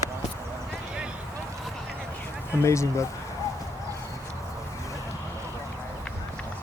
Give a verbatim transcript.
Amazing that.